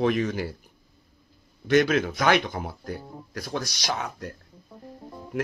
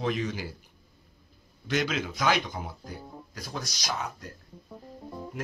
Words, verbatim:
こういうね、ベイブレードの台とかもあって、で、そこでシャーって、ね、